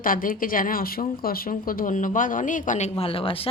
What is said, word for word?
তাদেরকে জানাই অসংখ্য অসংখ্য ধন্যবাদ, অনেক অনেক ভালোবাসা।